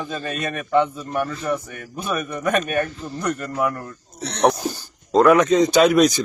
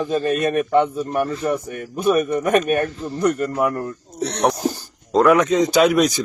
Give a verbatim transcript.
এখানে পাঁচজন মানুষ আছে, বুঝাইতো না একজন দুইজন মানুষ। ওরা নাকি চার ভাই ছিল।